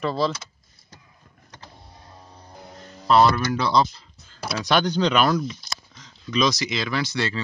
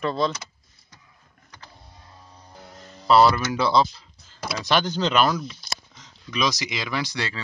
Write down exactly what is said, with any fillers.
ऑक्टोबल, power window up, साथ ही इसमें round glossy air vents देखने